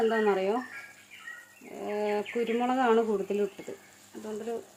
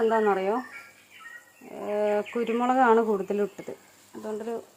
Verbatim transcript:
എന്താണെന്നറിയോ, കുരുമുളകാണ് കൂടുതലും ഇട്ടത്. അതുകൊണ്ടൊരു